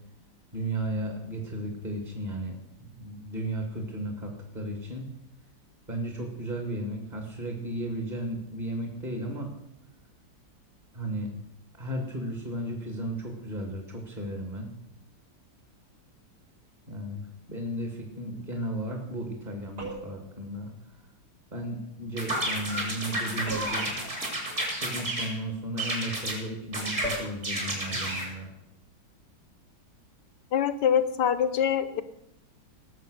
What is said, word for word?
dünyaya getirdikleri için, yani dünya kültürüne kattıkları için bence çok güzel bir yemek. Ha, sürekli yiyebileceğim bir yemek değil ama hani her türlüsü bence pizzanın çok güzeldir. Çok severim ben. Yani benim de fikrim genel olarak bu İtalyan mutfağı hakkında. Bence yani sonra en başarılı iki bin Evet evet, sadece